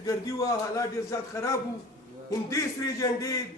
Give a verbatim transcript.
ګردي وه، حالات ډېر زیات خراب وو. همدې سرې جنډې